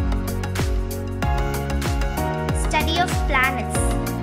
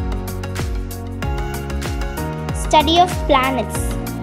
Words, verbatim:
Study of planets.